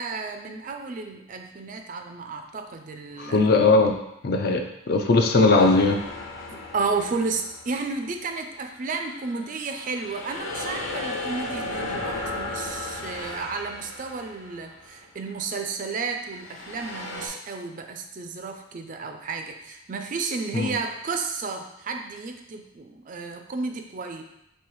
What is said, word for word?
من أول الألفينات على ما أعتقد ال كل اه ده حقيقة فول الصين العظيم. اه وفلس يعني دي كانت أفلام كوميدية حلوة. أنا مش عارفة الكوميديا دي دلوقتي مش على مستوى ال- المسلسلات والأفلام، مش قوي بقى استظراف كده أو حاجة. مفيش اللي هي مم. قصة حد يكتب آه، كوميدي كويس.